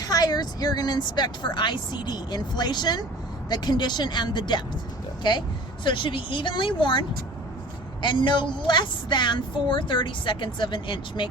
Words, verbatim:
tires you're going to inspect for I C D, inflation, the condition, and the depth. Okay, so it should be evenly worn and no less than four thirty-seconds of an inch. Make